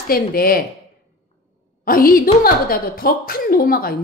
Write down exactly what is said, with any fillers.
시대인데 아, 이 노마보다도 더 큰 노마가 있는